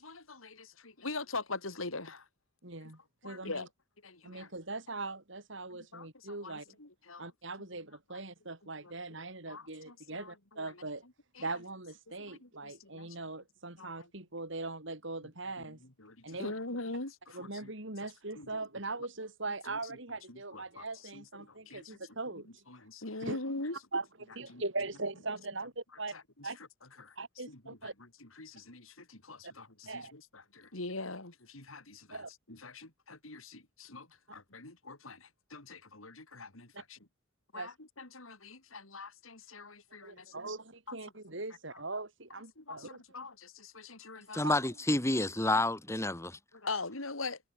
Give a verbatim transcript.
We're gonna talk about this later. Yeah, because I mean, yeah. I mean, because that's how that's how it was for me too. Like, I mean, I was able to play and stuff like that, and I ended up getting it together and stuff. But that one mistake, like, and you know, sometimes people they don't let go of the past, and they would mm-hmm. like, remember you messed this up, and I was just like, I already had to deal with my dad saying something because he's a coach. Mm-hmm. If you get ready to say something, I'm just like, I, I just so much. Yeah. If you've had these events, infection, Hep B or C, smoked, are pregnant, or planning, don't take if allergic or have an infection. Rapid symptom relief and lasting steroid-free remission. Oh, she can't do this. Or, oh, she. I'm. Oh. Somebody's T V is loud than ever. Oh, you know what?